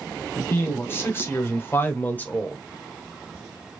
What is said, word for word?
being about six years and five months old.